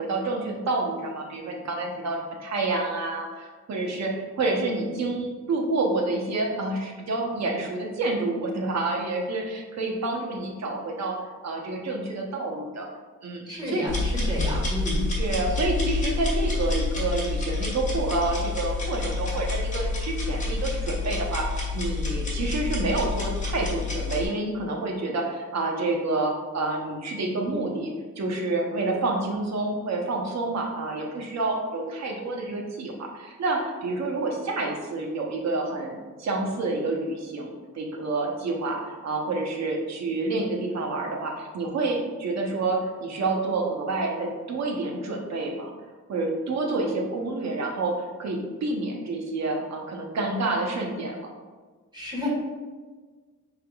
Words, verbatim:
回到正确的道路上吗？比如说你刚才提到什么太阳啊，或者是或者是你经路过过的一些，呃，是比较眼熟的建筑物，对吧？也是可以帮助你找回到，呃，这个正确的道路的。嗯，所以是呀，是这样，嗯。是，所以其实在这个一个旅行的一个过呃，这个过程中，或者是一个之前的一个准备的话，你其实是没有做太多的准备。因为你可能会觉得，啊，这个，呃，你去的一个目的就是为了放轻松，为了放松嘛，啊，也不需要有太多的这个计划。那比如说如果下一次有一个很相似的一个旅行的一个计划，啊，或者是去另一个地方玩儿的话，你会觉得说你需要做额外再多一点准备吗？或者多做一些攻略，然后可以避免这些，呃，可能尴尬的瞬间吗？是。